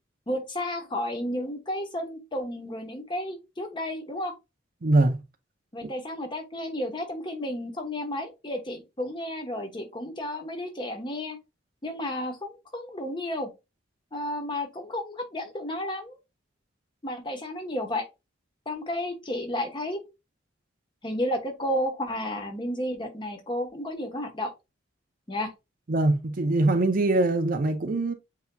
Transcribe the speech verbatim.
vượt xa khỏi những cái Sơn Tùng rồi những cái trước đây đúng không? Vâng. Vậy tại sao người ta nghe nhiều thế trong khi mình không nghe mấy? Bây giờ chị cũng nghe rồi, chị cũng cho mấy đứa trẻ nghe, nhưng mà không không đủ nhiều, à, mà cũng không hấp dẫn tụi nó lắm. Mà tại sao nó nhiều vậy? Trong cái chị lại thấy hình như là cái cô Hòa Minzy đợt này cô cũng có nhiều cái hoạt động nha. Yeah. Vâng, chị Hòa Minzy dạo này cũng